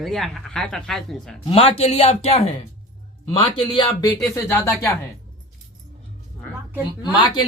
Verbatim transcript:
Height अट्ठाईस inch है। माँ के लिए आप क्या हैं? माँ के लिए आप बेटे से ज्यादा क्या हैं? माँ के